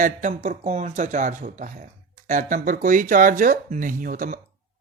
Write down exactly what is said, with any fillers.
Atom पर कौन सा चार्ज होता है? एटम पर कोई चार्ज नहीं होता।